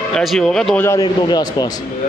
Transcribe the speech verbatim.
ऐसी होगा दो हज़ार एक दो के आसपास।